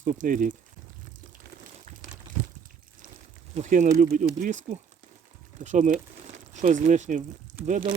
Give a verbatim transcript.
наступний рік. Лохина любить обрізку. Якщо ми щось лишнє видали,